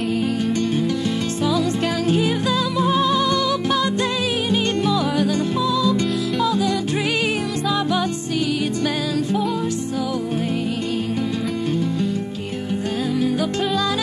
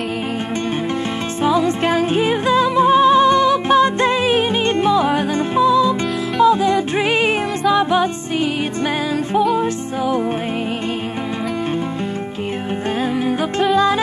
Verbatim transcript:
Songs can give them hope, but they need more than hope. All their dreams are but seeds meant for sowing. Give them the planet.